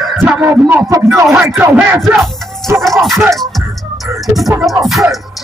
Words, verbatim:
Time all the motherfuckers know, hey, throw hands up. Fuck up my face. Get the fuck up my face.